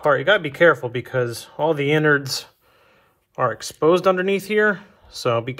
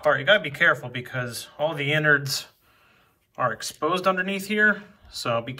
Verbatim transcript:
All right, you gotta be careful because all the innards are exposed underneath here. So be